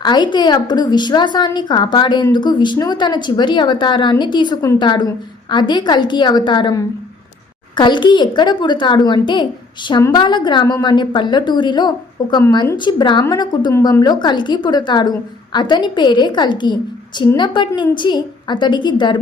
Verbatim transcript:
అయితే అప్పుడు విశ్వాసాన్ని కాపాడేందుకు విష్ణువు తన చివరి అవతారాన్ని తీసుకుంటాడు. అదే కల్కి అవతారం. కల్కి ఎక్కడ పుడతాడు అంటే శంబాల గ్రామం అనే పల్లెటూరిలో ఒక మంచి బ్రాహ్మణ కుటుంబంలో కల్కి పుడతాడు. అతని పేరే కల్కి. చిన్నప్పటి నుంచి అతడికి ధర్మ